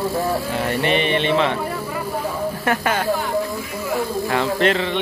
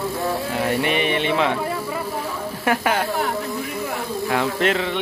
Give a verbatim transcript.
Nah, ini lima. Hampir